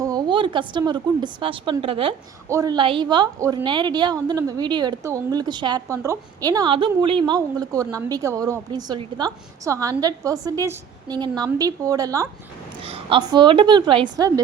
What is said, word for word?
ஒவ்வொரு கஸ்டமருக்கும் டிஸ்பேச் பண்ணுறத ஒரு லைவாக ஒரு நேரடியாக வந்து நம்ம வீடியோ எடுத்து உங்களுக்கு ஷேர் பண்ணுறோம். ஏன்னா அது மூலிமா உங்களுக்கு ஒரு நம்பிக்கை வரும் அப்படின்னு சொல்லிட்டு தான். ஸோ ஹண்ட்ரட் பர்சன்டேஜ் நீங்கள் நம்பி போடலாம். அஃபோர்டபுள் ப்ரைஸில்